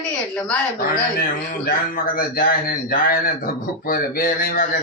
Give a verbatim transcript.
એટલે મારે હું જાનમાં કદાચ જાય ને જાય ને તો બપોરે બે નહીં વાગે